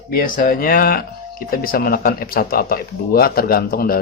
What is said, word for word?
Biasanya kita bisa menekan F satu atau F dua tergantung dari